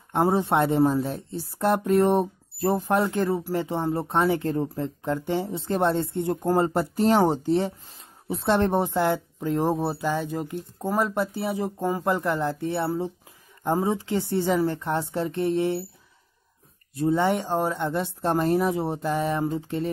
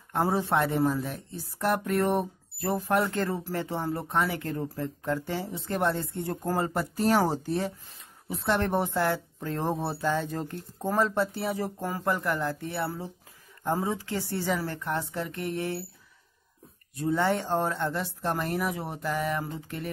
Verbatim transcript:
अमरूद फायदेमंद है। इसका प्रयोग जो फल के रूप में तो हम लोग खाने के रूप में करते हैं, उसके बाद इसकी जो कोमल पत्तियां होती है उसका भी बहुत सारा प्रयोग होता है, जो कि कोमल पत्तियां जो कोम्पल कहलाती है। हम लोग अमरूद के सीजन में खास करके ये जुलाई और अगस्त का महीना जो होता है अमरूद के लिए